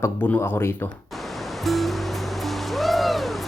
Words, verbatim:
pagbuno ako rito.